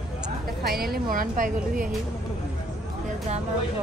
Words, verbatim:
finally Moran পাই গ'লোহি আহি যাম আৰু